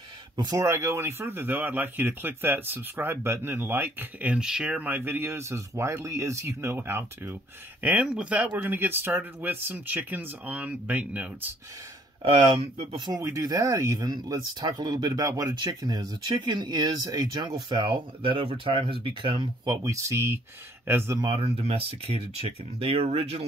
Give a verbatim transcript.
Before I go any further, though, I'd like you to click that subscribe button and like and share my videos as widely as you know how to. And with that, we're going to get started with some chickens on banknotes. Um, but before we do that even, let's talk a little bit about what a chicken is. A chicken is a jungle fowl that over time has become what we see as the modern domesticated chicken. They are originally